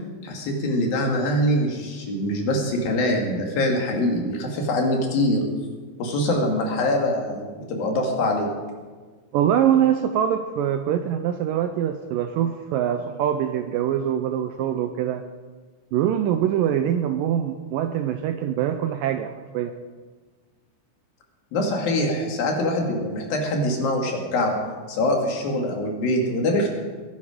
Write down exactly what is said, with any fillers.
حسيت إن دعم أهلي مش مش بس كلام، ده فعل حقيقي بيخفف عني كتير، خصوصًا لمّا الحياة بقى بتبقى ضاغطة عليك. والله هو أنا لسه طالب في كلية هندسة دلوقتي، بس باشوف صحابي اللي اتجوزوا وبدأوا شغل وكده، بيقولوا إن وجود الوالدين جنبهم وقت المشاكل بيغيّر كل حاجة حرفيًا. ده صحيح، ساعات الواحد بيبقى محتاج حد يسمعه ويشجعه، سواء في الشغل أو البيت، وده بيخ